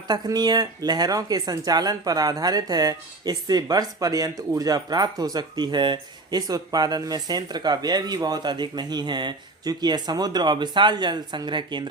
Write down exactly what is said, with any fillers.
तखनीय लहरों के संचालन पर आधारित है। इससे वर्ष पर्यंत ऊर्जा प्राप्त हो सकती है। इस उत्पादन में संयंत्र का व्यय भी बहुत अधिक नहीं है, क्योंकि यह समुद्र और विशाल जल संग्रह केंद्र